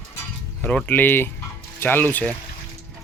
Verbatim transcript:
રોટલી ચાલુ છે.